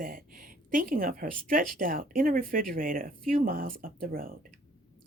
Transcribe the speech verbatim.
said, thinking of her stretched out in a refrigerator a few miles up the road.